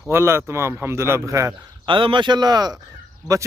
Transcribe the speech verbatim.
والله तमाम अल्हम्दुलिल्लाह बखैर। अरे माशाल्लाह बच्चे